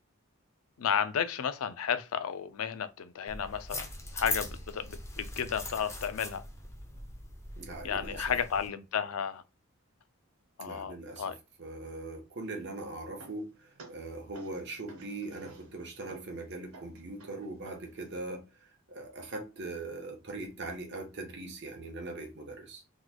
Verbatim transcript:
ما عندكش مثلًا حرفة أو مهنة بتمتهنها مثلًا، حاجة بت بت بت بتجيدها بتعرف تعملها؟ لأ يعني حاجة للأسف. اتعلمتها؟ لأ آه، طيب. للأسف، كل اللي أنا أعرفه آآ هو شغلي أنا كنت باشتغل في مجال الكمبيوتر، وبعد كده أ أخدت طريقة تعلي أ تدريس يعني إن أنا بقيت مُدرِّس.